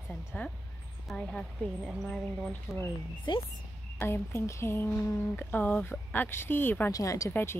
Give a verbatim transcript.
centre. I have been admiring the wonderful roses. I am thinking of actually branching out into veggies.